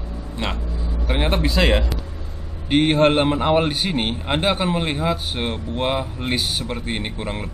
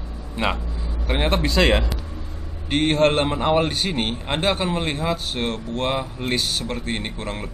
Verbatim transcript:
Nah, ternyata bisa ya. Di halaman awal di sini Anda akan melihat sebuah list seperti ini kurang lebih.